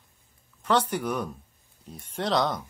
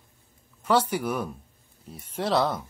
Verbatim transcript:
플라스틱은 이 쇠랑